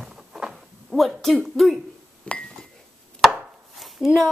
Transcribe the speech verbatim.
One, two, three. No.